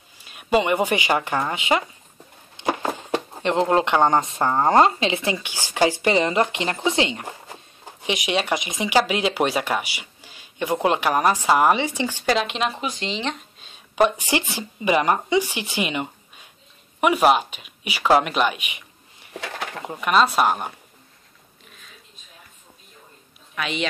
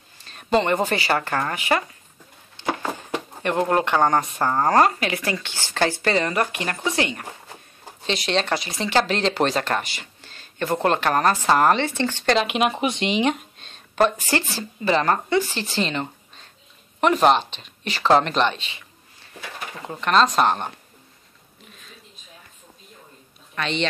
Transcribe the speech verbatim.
Bom, eu vou fechar a caixa. Eu vou colocar lá na sala. Eles têm que ficar esperando aqui na cozinha. Fechei a caixa. Eles têm que abrir depois a caixa. Eu vou colocar lá na sala. Eles têm que esperar aqui na cozinha. Sitt Brahma, um sitzino. Und water. Ich komme gleich. Vou colocar na sala. Aí